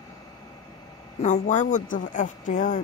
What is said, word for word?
Now, why would the F B I